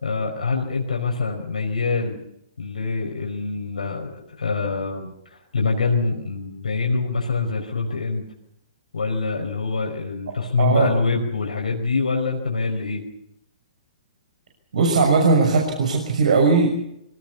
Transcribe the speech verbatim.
آه، هل أنت مثلا ميال لل آه، لمجال بعينه مثلا زي الفرونت إند، ولا اللي هو التصميم بقى اه الويب والحاجات دي، ولا أنت ميال لإيه؟ بص، عامة أنا خدت كورسات كتير قوي